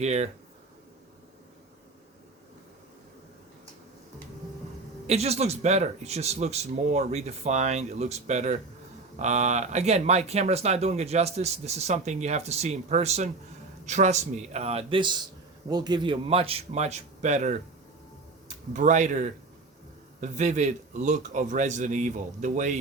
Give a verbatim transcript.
here. It just looks better. It just looks more redefined. It looks better. Uh, again, my camera's not doing it justice. This is something you have to see in person. Trust me, uh, this will give you a much, much better, brighter, vivid look of Resident Evil. The way